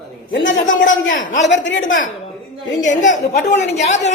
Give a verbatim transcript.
என்ன சத்தம் போடாதீங்க, நாலு பேர் தெரியட்டுமா? நீங்க எங்க பட்டுவல நீங்க யாரு